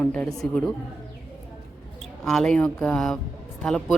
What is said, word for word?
ఉంటాడు శివుడు. ఆలయం యొక్క స్థల